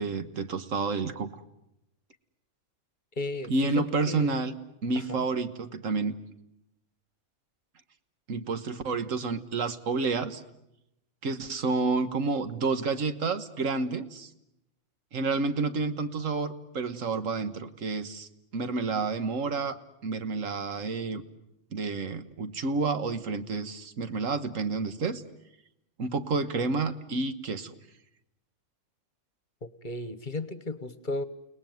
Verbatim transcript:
de, de tostado del coco. Eh, Y en lo fíjate que, personal, mi ajá, favorito, que también mi postre favorito son las obleas, que son como dos galletas grandes. Generalmente no tienen tanto sabor, pero el sabor va adentro, que es mermelada de mora, mermelada de, de uchuva o diferentes mermeladas, depende de donde estés, un poco de crema y queso. ok, fíjate que justo